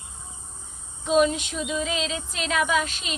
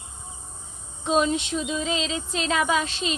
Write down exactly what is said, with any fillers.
কোন সুদূরের চেনাবাসী